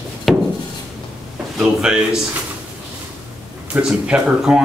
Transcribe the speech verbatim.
Little vase. Put some peppercorn.